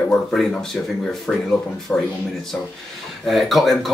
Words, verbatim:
It worked brilliant. Obviously, I think we were three nil up on thirty-one minutes. So, uh, cut them.